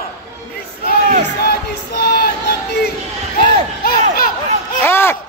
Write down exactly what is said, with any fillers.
Slide, slide, lefty, go! Up, up, up, up.